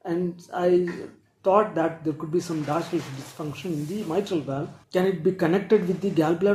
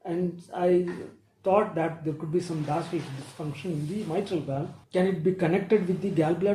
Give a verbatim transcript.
and I thought that there could be some diastolic dysfunction in the mitral valve. Can it be connected with the gallbladder